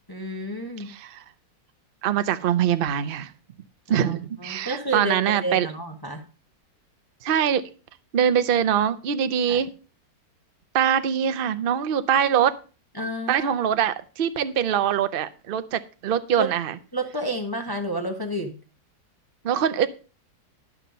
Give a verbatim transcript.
อืมเอามาจากโรงพยาบาลค่ะ อ๋อก็คือ ตอนเดินไปเจอนั้นน่ะไปน้องเหรอคะใช่เดินไปเจอน้องอยู่ดีค่ะๆตาดีค่ะน้องอยู่ใต้รถอ่ใต้ท้องารถอะที่เป็นเป็นล้อรถอะรถจากรถยรถนต์อะค่ะรถตัวเองป่ะคะหรือว่ารถคนอื่นแล้วคนอื่น